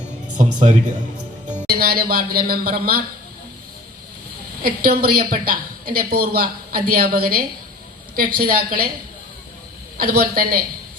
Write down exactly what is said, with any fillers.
സംസാരിക്കുക. പതിനാല് വാർഡിലെ മെമ്പർമാർ, ഏറ്റവും പ്രിയപ്പെട്ട എൻ്റെ പൂർവ്വ അധ്യാപകരെ, രക്ഷിതാക്കളെ, അതുപോലെ തന്നെ